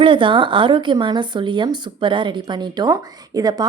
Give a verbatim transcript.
இவ்வளோதான், ஆரோக்கியமான சுழியம் சூப்பராக ரெடி பண்ணிட்டோம். இதை